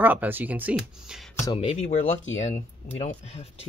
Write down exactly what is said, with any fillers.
up, as you can see. So maybe we're lucky and we don't have to